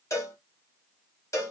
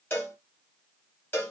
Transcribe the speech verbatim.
(no speech)